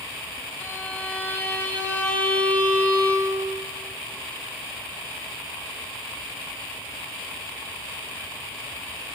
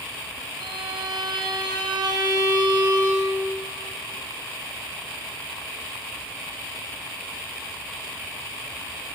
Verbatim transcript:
(no speech)